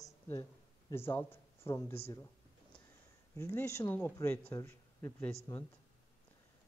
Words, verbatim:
the result from the zero. Relational operator replacement.